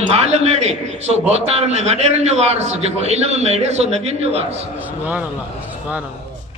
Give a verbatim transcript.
माल मेड़े सो भोतार ने वडेरन जो वारस, जो इल्म मेड़े सो नबियन जो वारस। सुभान अल्लाह, सुभान अल्लाह।